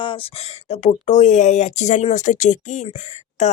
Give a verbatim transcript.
तर पोट्टो याची झाली मस्त चेकिंग. तर